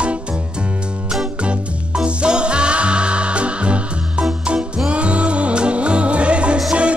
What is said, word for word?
(no speech)